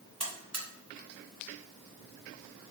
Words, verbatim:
(no speech)